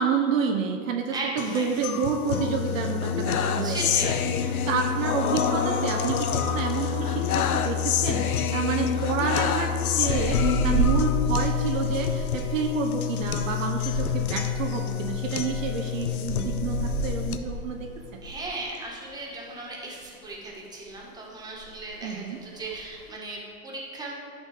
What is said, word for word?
আনন্দই নেই। এখানে জাস্ট একটা দৌড়ে দৌড় প্রতিযোগিতার মতো একটা ব্যাপার হয়ে গেছে। তো আপনার অভিজ্ঞতাতে আপনি কি কখনো এমন কোনো শিক্ষককে দেখেছেন? আ মানে পড়ালেখার চেয়ে তার মূল ভয় ছিল যে এ ফেল করব কিনা বা মানুষের চোখে ব্যর্থ হব কিনা সেটা নিয়ে সে বেশি উদ্বিগ্ন থাকতো এরকম কি কখনো দেখেছেন? হ্যাঁ, আসলে যখন আমরা এসএসসি পরীক্ষা দিচ্ছিলাম, তখন আসলে হু, দেখা হু। যেত যে মানে পরীক্ষার